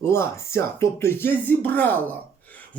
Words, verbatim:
Тобто я зібрала